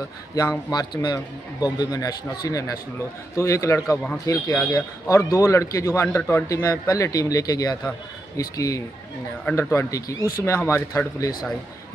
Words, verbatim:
यहाँ मार्च में बॉम्बे में नेशनल सीनियर नेशनल हो, तो एक लड़का वहाँ खेल के आ गया और दो लड़के जो अंडर ट्वेंटी में पहले टीम लेके गया था इसकी अंडर ट्वेंटी की, उसमें हमारी थर्ड प्लेस आई।